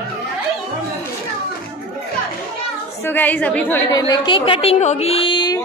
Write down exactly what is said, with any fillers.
So guys अभी थोड़ी देर में केक कटिंग होगी।